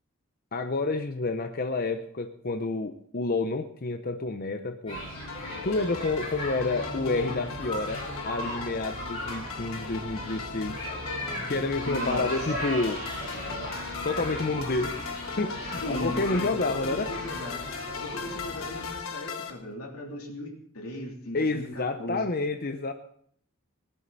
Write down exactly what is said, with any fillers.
Agora, José, naquela época, quando o LoL não tinha tanto meta, pô, tu lembra co- como, era o R da Fiora, ali em meados de dois mil e quinze, dois mil e dezesseis, que era meio que uma parada, Nossa, tipo, totalmente mundo dele. Qualquer um sim. jogava, não era? Exato. Eu comecei a jogar desde essa época, velho, lá pra dois mil e treze, dois mil e quatorze. Exatamente, exa